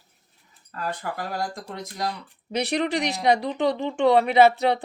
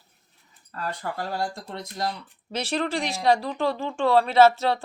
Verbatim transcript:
আর সকালবেলা তো করেছিলাম বেশি রুটি দিস না, দুটো দুটো আমি রাত্রে